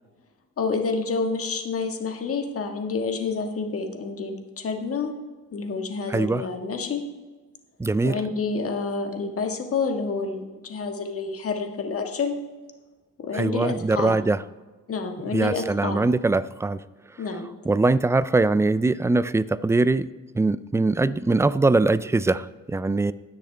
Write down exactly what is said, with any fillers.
أو إذا الجو مش ما يسمح لي فعندي أجهزة في البيت، عندي الtreadmill اللي هو جهاز ال أيوه، المشي، جميل، وعندي آآ الbicycle اللي هو الجهاز اللي يحرك الأرجل، وعندي أيوه، الأثقال، دراجة، نعم وعندي يا سلام! الأثقال، عندِك الأثقال. نعم، والله أنتِ عارفة يعني دي أنا في تقديري من من أج من أفضل الأجهزة، يعني